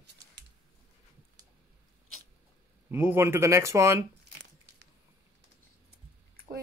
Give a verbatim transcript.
Move on to the next one.